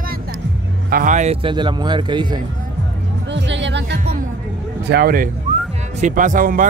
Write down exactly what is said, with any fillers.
levanta. Ajá, este es el de la mujer que dicen. Pero se levanta como. Se abre. Si pasa un barco.